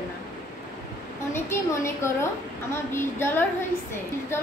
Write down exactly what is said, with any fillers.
না। অনেকেই মনে করো আমার বিশ ডলার হয়েছে।